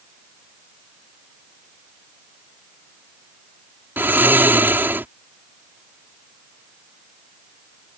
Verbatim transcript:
(no speech)